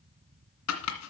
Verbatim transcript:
(no speech)